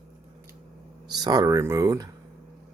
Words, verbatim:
Solder removed.